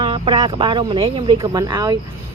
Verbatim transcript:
ปลากระบาดเราเหมือนนี้ยังรีกับมันเอา